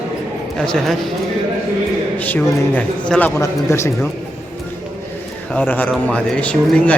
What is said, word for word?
असे आहे शिवलिंग आहे. चला आपण आता दर्शन घेऊ. हर हर महादेव शिवलिंग आहे.